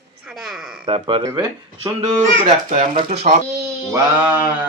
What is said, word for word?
সাদা তারপরে সুন্দর করে আঁকতে হয় আমরা একটু সব ওয়াও